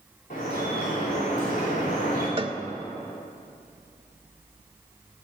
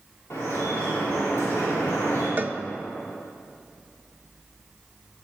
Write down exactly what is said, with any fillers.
(no speech)